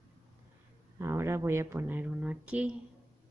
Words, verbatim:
Ahora voy a poner uno aquí.